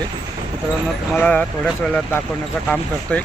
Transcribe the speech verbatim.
मित्रांनो तुम्हाला थोड्याच वेळात दाखवण्याचं काम करतोय।